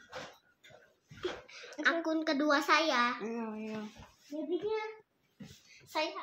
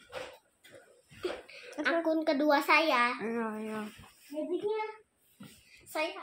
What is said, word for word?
Akun kedua saya. Iya, iya. Jadinya saya